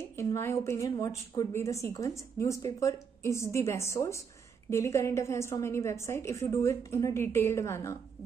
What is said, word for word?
In my opinion, what could be the sequence? Newspaper is the best source. Daily current affairs from any website, if you do it in a detailed manner,